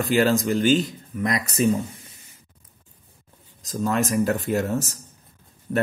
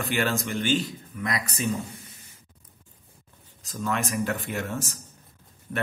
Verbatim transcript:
interference will be maximum. So noise interference